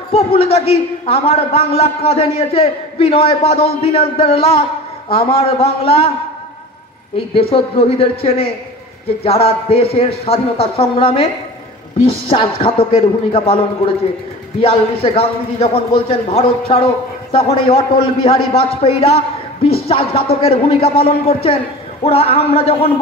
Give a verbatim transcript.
Popular নাকি আমার বাংলা কাঁধে নিয়েছে বিনয় বাদল দিনের লাখ। আমার বাংলা এই দেশদ্রোহীদের চেনে যে যারা দেশের স্বাধীনতা সংগ্রামে বিশ্বাসঘাতকের ভূমিকা পালন করেছে। বিয়াল্লিশে গান্ধীজি যখন বলছেন ভারত ছাড়ো, তখন এই অটল বিহারী বাজপেয়ীরা বিশ্বাসঘাতকের ভূমিকা পালন করছেন। ওরা আমরা যখন